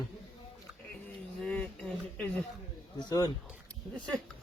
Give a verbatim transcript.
Listen. Listen.